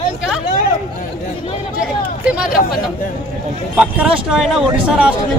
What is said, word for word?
పక్క రాష్ట్రం అయినా ఒడిశా రాష్ట్రం